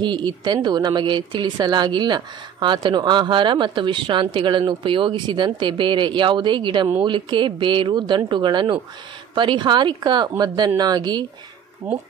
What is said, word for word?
ಇತ್ತೆಂದು ನಮಗೆ ತಿಳಿಸಲಾಗಿಲ್ಲ. ಆತನು ಆಹಾರ ಮತ್ತು ವಿಶ್ರಾಂತಿಗಳನ್ನು ಉಪಯೋಗಿಸಿದಂತೆ ಬೇರೆ ಯಾವುದೇ ಗಿಡ ಮೂಲಿಕೆ ಬೇರು ದಂಟುಗಳನ್ನು ಪರಿಹಾರಿಕ ಮದ್ದನ್ನಾಗಿ ಮುಕ್